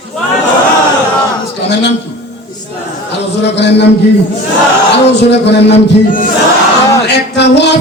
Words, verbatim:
ইসলামের নাম কি? আলোচনা করেন নাম কি? আলোচনা করেন নাম কি? একটা